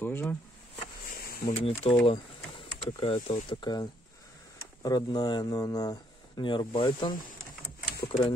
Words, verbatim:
тоже магнитола какая-то вот такая родная, но она не Arbeiten, по крайней